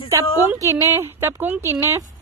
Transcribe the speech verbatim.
จับกุ้งกินแน่จับกุ้งกินแน่